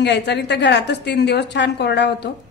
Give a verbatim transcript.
घ्यायचा आणि तर घरातच तीन दिवस छान कोरडा होतो.